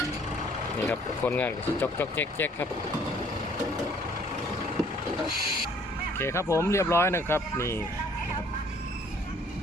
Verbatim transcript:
นี่ครับคนงานก็จอกจอกแจ๊กแจ๊กครับโอเคครับผมเรียบร้อยนะครับนี่